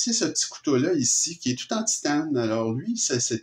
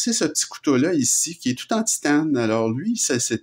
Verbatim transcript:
C'est ce petit couteau-là ici, qui est tout en titane. Alors lui, c'est